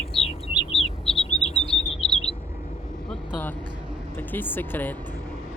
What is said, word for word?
Отак. Такий секрет.